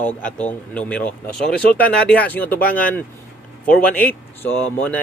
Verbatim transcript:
og atong numero. No? So ang resulta na diha sa tubangan four one eight. So mo na